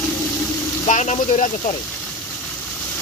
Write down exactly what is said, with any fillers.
Bang namu tu ada sorry.